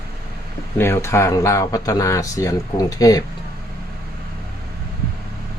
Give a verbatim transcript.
แนวทางลาวพัฒนาเซียนกรุงเทพ